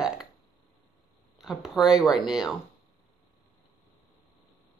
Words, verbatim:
back. I pray right now